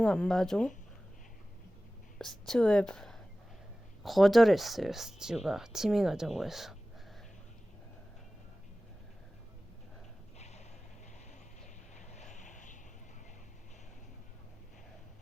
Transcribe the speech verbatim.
안 봐줘. 스튜에 거절했어요. 스튜가 팀이 가자고 해서.